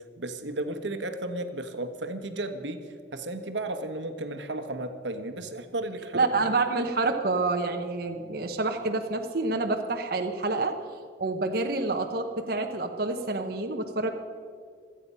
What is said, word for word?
بس اذا قلت لك اكثر من هيك بخرب، فانت جربي. هسا انت بعرف انه ممكن من حلقه ما تقيمي، بس احضري لك لا حلقه. انا بعمل حركه يعني شبح كده في نفسي، ان انا بفتح الحلقه وبجري اللقطات بتاعه الابطال السنويين وبتفرج